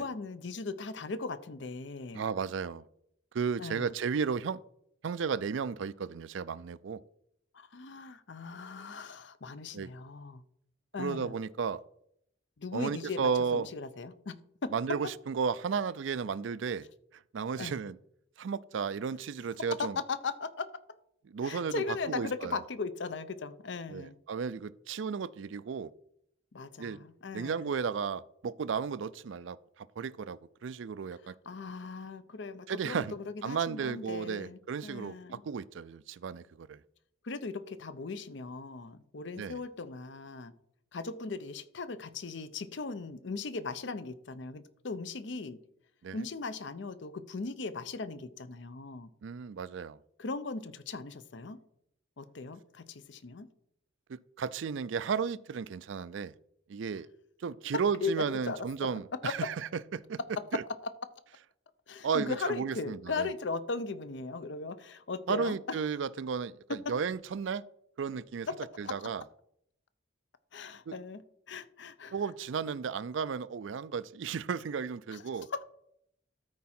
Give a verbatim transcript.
좋아하는 니즈도 다 다를 것 같은데. 아 맞아요. 그 제가 예. 제 위로 형 형제가 네 명 더 있거든요, 제가 막내고. 아 네. 많으시네요. 그러다 예. 보니까 누구의 니즈에 맞춰서 어머니께서 음식을 하세요? 만들고 싶은 거 하나 두 개는 만들되 예. 나머지는 "사 먹자." 이런 취지로 제가 좀 노선을 좀 최근에 다 바꾸고 그렇게 있어요. 바뀌고 있잖아요. 그죠? 네. 예. 아 왜냐면 이거 치우는 것도 일이고 이제 맞아. 예. 냉장고에다가 먹고 남은 거 넣지 말라고 다 버릴 거라고 그런 식으로 약간 아 그래 뭐 또 그것도 최대한 그러긴 안 하지는 만들고 네 한데. 그런 식으로 예. 바꾸고 있죠, 요즘 집안에 그거를. 그래도 이렇게 다 모이시면 오랜 네. 세월 동안 가족분들이 식탁을 같이 지켜온 음식의 맛이라는 게 있잖아요. 그 또 음식이 네. 음식 맛이 아니어도 그 분위기의 맛이라는 게 있잖아요. 음 맞아요. 그런 거는 좀 좋지 않으셨어요? 어때요? 같이 있으시면? 그 같이 있는 게 하루 이틀은 괜찮은데 이게 좀 그 얘기하실 줄 길어지면은 알았어. 점점 아 그럼 그 이거 잘 하루 이틀, 그 모르겠습니다. 하루 네. 이틀은 어떤 기분이에요 그러면? 하루 어때요? 이틀 같은 거는 약간 여행 첫날 그런 느낌이 살짝 들다가 그 예. 쪼금 지났는데 안 가면은 '어 왜 안 가지?' 이런 생각이 좀 들고